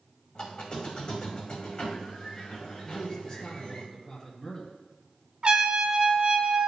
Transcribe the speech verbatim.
Who is the style of the Prophet Merlin?